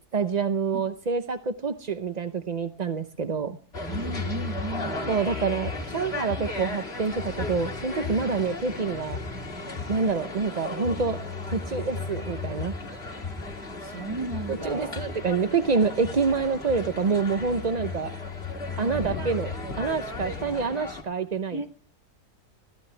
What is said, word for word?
スタジアムを制作途中みたいな時に行ったんですけど、そうだから上海は結構発展してたけど、その時まだね北京がなんだろう、なんか本当途中ですみたいな、途中ですって感じで、北京の駅前のトイレとかもうもう本当なんか穴だけの穴しか下に穴しか開いてない。